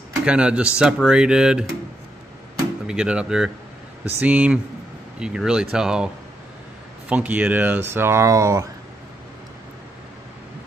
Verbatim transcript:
kind of just separated. Let me get it up there. The seam, you can really tell how funky it is. So